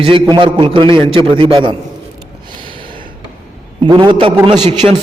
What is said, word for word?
विजयकुमार कुलकर्णी यांचे प्रतिपादन. गुणवत्तापूर्ण शिक्षण